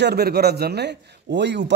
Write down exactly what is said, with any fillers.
বের করার জন্য ওই